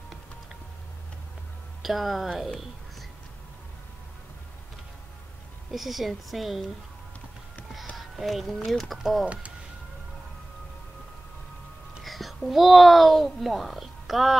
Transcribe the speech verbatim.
Guys, this is insane. Alright, nuke all. Whoa my god.